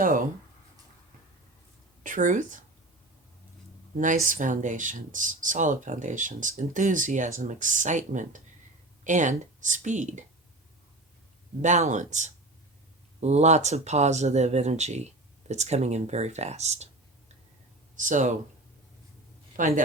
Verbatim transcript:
So, truth, nice foundations, solid foundations, enthusiasm, excitement, and speed. Balance, lots of positive energy that's coming in very fast. So, find that